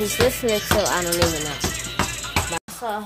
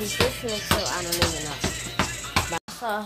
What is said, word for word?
Is this mix so I don't even know.